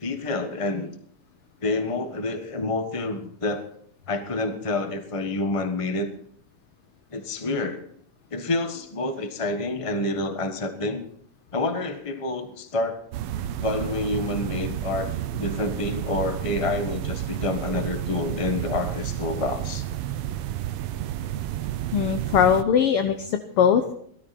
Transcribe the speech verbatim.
detailed and the, emo- the emotive that I couldn't tell if a human made it. It's weird. It feels both exciting and little unsettling. I wonder if people start valuing human made art differently or A I will just become another tool in the artist's toolbox. Mm, probably a mix of both.